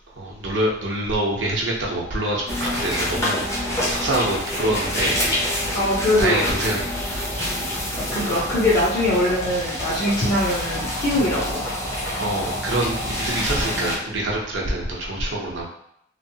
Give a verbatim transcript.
어, 놀러, 놀러 오게 해주겠다고 불러가지고 갔는데 너무 속상하고 부러웠는데 아, 그래도 네, 그, 그게 나중에 원래는 나중에 지나면 희곡이라고 어, 그런 일들이 있었으니까 우리 가족들한테는 또 좋은 추억으로 남고